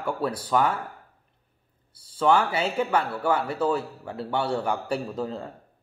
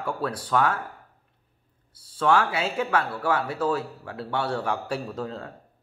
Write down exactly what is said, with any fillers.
có quyền xóa xóa cái kết bạn của các bạn với tôi và đừng bao giờ vào kênh của tôi nữa.